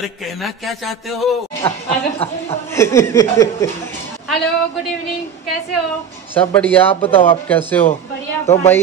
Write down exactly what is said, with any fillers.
अरे कहना क्या चाहते हो? हेलो, गुड इवनिंग, कैसे हो? सब बढ़िया, आप बताओ आप कैसे हो? बढ़िया। तो भाई